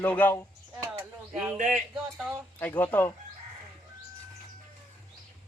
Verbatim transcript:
Lugaw. Oh, lugaw. Hindi. Goto. Ay, goto.